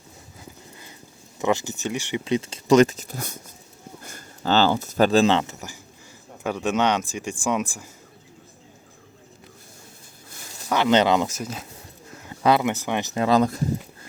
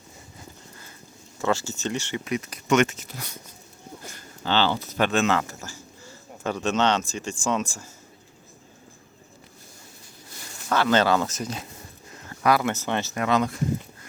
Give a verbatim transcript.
Трошки цілішої плитки. плитки. А, от Фердинанд. Фердинанд, світить сонце. Гарний ранок сьогодні. Гарний сонячний ранок.